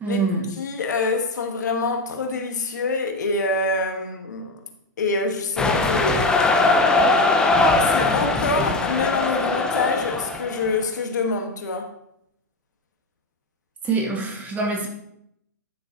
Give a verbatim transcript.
mais Mmh. qui, heu, sont vraiment trop délicieux et hem et heu, je sais que c'est encore même en augmentage ce que je ce que je demande, tu vois? C'est non mais c